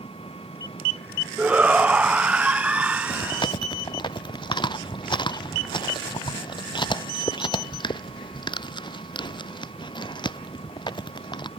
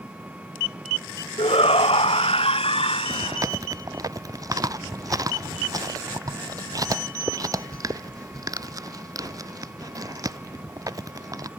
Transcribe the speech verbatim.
(no speech)